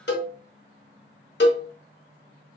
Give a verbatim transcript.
(no speech)